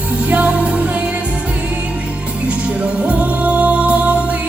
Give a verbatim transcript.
Я України син і щиро